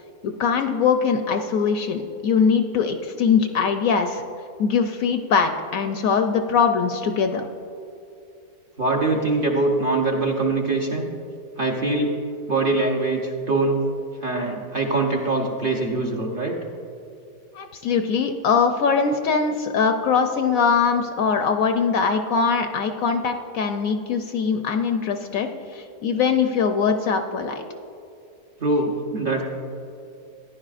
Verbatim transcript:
You can't work in isolation. You need to exchange ideas, give feedback, and solve the problems together. What do you think about non-verbal communication? I feel body language, tone, and eye contact also plays a huge role, right? Absolutely. Uh, for instance, uh, crossing arms or avoiding the eye, con- eye contact can make you seem uninterested, even if your words are polite. True. That